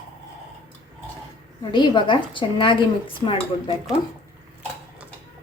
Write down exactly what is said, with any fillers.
ನೋಡಿ. ಇವಾಗ ಚೆನ್ನಾಗಿ ಮಿಕ್ಸ್ ಮಾಡಿಬಿಡ್ಬೇಕು.